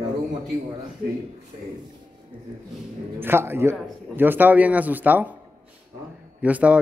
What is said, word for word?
Por un motivo, ¿verdad? Sí. Sí. Ja, yo, yo estaba bien asustado. Yo estaba